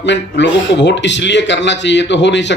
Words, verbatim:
लोगों को वोट इसलिए करना चाहिए तो हो नहीं सकता।